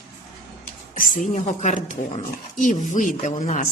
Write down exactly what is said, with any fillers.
синього кордону. І вийде у нас